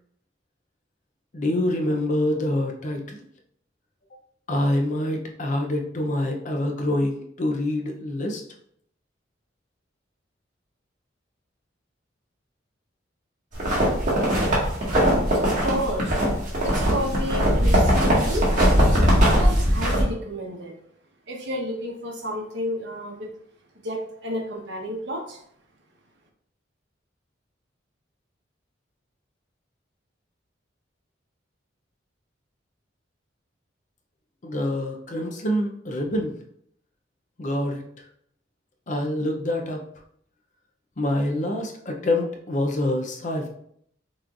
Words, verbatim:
Do you remember the title? I might add it to my ever growing to read list. Of course, it's coffee accessible and books highly recommended. If you're looking for something uh, with depth and a compelling plot, The Crimson Ribbon. Got it. I'll look that up. My last attempt was a sci